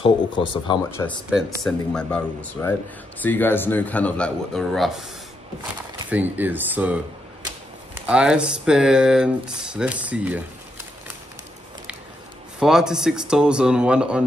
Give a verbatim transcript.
total cost of how much I spent sending my barrels, right? So you guys know kind of like what the rough thing is. So I spent, let's see, forty-six thousand one hundred